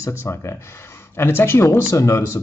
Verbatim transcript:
sits like that. And it's actually also noticeable